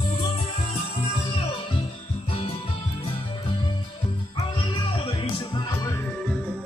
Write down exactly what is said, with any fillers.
(no speech)